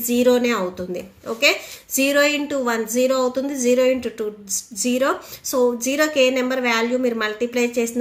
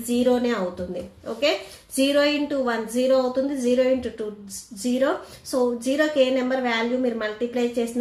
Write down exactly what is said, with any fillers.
జీరోనే అవుతుంది. Okay, zero into one zero అవుతుంది, zero into two zero. So జీరోకి ఏ number value మీరు మల్టిప్లై చేసిన